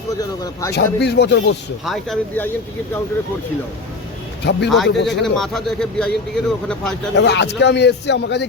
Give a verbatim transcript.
ছাব্বিশ বছর বসছে। ফার্স্ট আমি বিআইএন টিকিট কাউন্টারে করছিলাম ছাব্বিশ বছর, যেখানে মাথা দেখে বিআইএন টিকিট ওখানে ফার্স্ট টাইম। আজকে আমি এসেছি, আমার কাছে